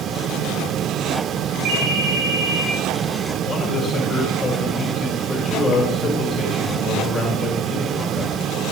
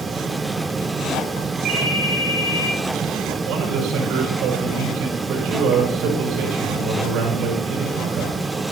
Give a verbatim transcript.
One of the centers of the simple teaching was around